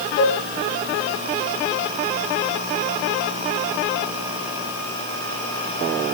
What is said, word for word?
(no speech)